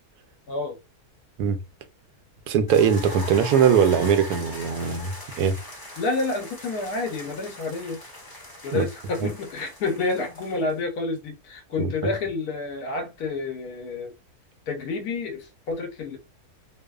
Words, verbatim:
اه. مم. بس انت ايه، انت كنت ناشونال ولا امريكان ولا ايه؟ لا لا لا، انا كنت عادي مدارس عاديه، مدارس بس حلو. اللي هي الحكومه العاديه خالص دي. كنت حلو. داخل، آه، قعدت آه، تجريبي في فتره